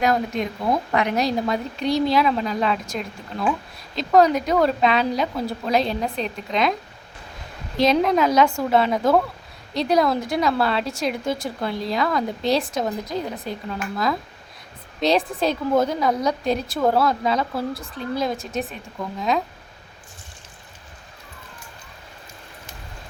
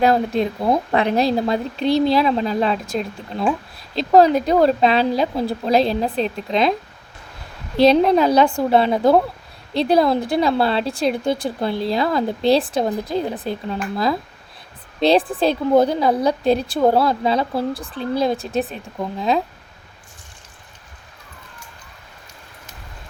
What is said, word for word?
தான் வந்துட்டு இருக்கும். பாருங்கள், இந்த மாதிரி க்ரீமியாக நம்ம நல்லா அடித்து எடுத்துக்கணும். இப்போ வந்துட்டு ஒரு பேனில் கொஞ்சம் போல் எண்ணெய் சேர்த்துக்கிறேன். எண்ணெய் நல்லா சூடானதும் இதில் வந்துட்டு நம்ம அடித்து எடுத்து வச்சுருக்கோம் இல்லையா, அந்த பேஸ்ட்டை வந்துட்டு இதில் சேர்க்கணும். நம்ம பேஸ்ட்டு சேர்க்கும்போது நல்லா தெரிச்சு வரும், அதனால கொஞ்சம் ஸ்லிம்மில் வச்சுட்டே சேர்த்துக்கோங்க.